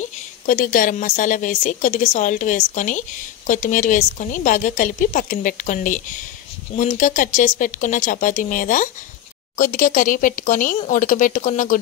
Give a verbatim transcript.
కొద్దిగా గరం మసాలా వేసి కొద్దిగా సాల్ట్ వేసుకొని కొత్తిమీర వేసుకొని బాగా కలిపి పక్కన పెట్టుకోండి. ముందుగా కట్ చేసి పెట్టుకున్న చపాతీ మీద కొద్దిగా కర్రీ పెట్టుకొని ఉడకబెట్టుకున్న గుడ్డు